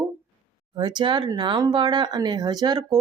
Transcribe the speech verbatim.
હજાર નામવાળા અને હજાર